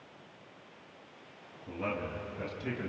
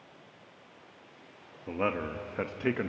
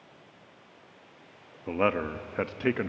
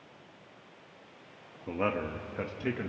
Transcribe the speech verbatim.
The letter had taken